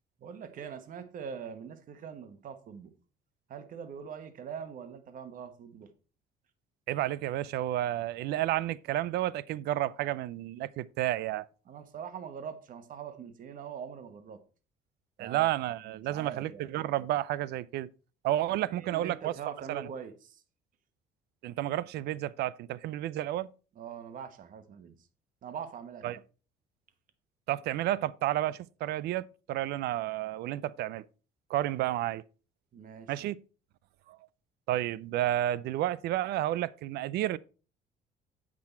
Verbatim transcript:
بقول لك ايه، انا سمعت من ناس كتير كده انك بتعرف تطبخ. هل كده بيقولوا اي كلام ولا انت فعلا بتعرف تطبخ؟ عيب عليك يا باشا. هو اللي قال عني الكلام دوت اكيد جرب حاجه من الاكل بتاعي يعني. انا بصراحه ما جربتش، انا صاحبك من سنين اهو عمري ما جربت. لا انا فمش لازم عارف اخليك يعني. تجرب بقى حاجه زي كده. او اقول لك، ممكن ايه اقول اللي لك انت وصفه بتعرف تعمله مثلا. كويس؟ انت ما جربتش البيتزا بتاعتي؟ انت بتحب البيتزا الاول؟ اه انا بعشق حاجه اسمها بيتزا. انا بعرف اعملها كمان. طيب، تعرف تعملها؟ طب تعالى بقى شوف الطريقه ديت، الطريقه اللي انا واللي انت بتعملها، قارن بقى معايا. ماشي. ماشي. طيب، آه، دلوقتي بقى هقول لك المقادير.